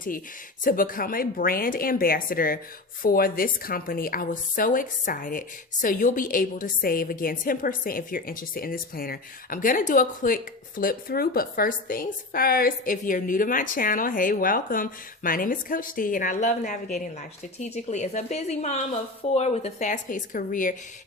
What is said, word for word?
to become a brand ambassador for this company. I was so excited. So you'll be able to save, again, ten percent if you're interested in this planner. I'm going to do a quick flip through, but first things first, if you're new to my channel, hey, welcome. My name is Coach D, and I love navigating life strategically. As a busy mom of four with a fast-paced career